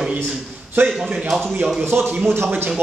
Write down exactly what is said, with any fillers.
有意思。所以同学你要注意哦，有时候题目它会经过。